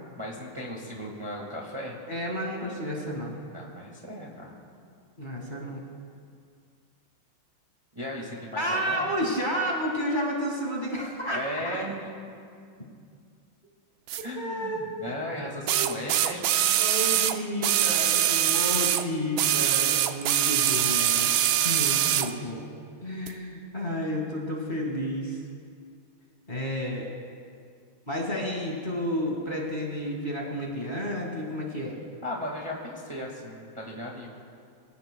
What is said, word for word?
Mas não tem o símbolo que não é o café? É, mas não precisa ser não. Ah, mas essa é, tá? Não, essa não. E aí, você tem mais Ah, alguma? o Jabo, que o Jabo tem o símbolo de... É. Ai, raciocínio lento, Ai, eu tô tão feliz. É... Mas aí, tu pretende virar comediante? Como é que é? Ah, mas eu já pensei assim, tá ligado?